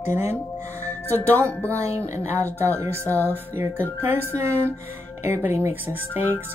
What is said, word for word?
didn't. So don't blame and out-doubt yourself. You're a good person. Everybody makes mistakes.